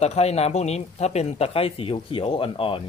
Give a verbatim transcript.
ตะไคร่น้ำพวกนี้ถ้าเป็นตะไคร่สีเขียวๆอ่อนๆ